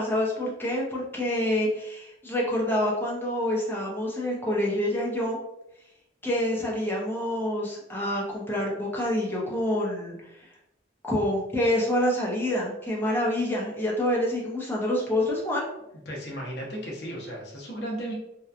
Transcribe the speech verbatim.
¿Sabes por qué? Porque recordaba cuando estábamos en el colegio, ella y yo, que salíamos a comprar bocadillo con, con queso a la salida. ¡Qué maravilla! ¿Ella todavía le siguen gustando los postres, Juan? Pues imagínate que sí, o sea, esa es su grande